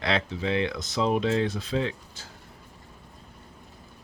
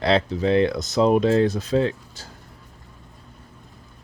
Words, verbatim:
activate a Soul Daze effect.